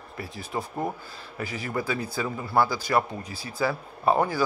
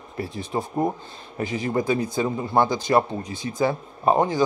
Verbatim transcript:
pětistovku, takže když budete mít sedm, tak už máte tři a půl tisíce a oni